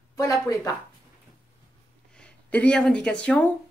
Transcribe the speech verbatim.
Voilà pour les pas. Les meilleures indications,